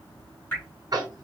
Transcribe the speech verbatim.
(no speech)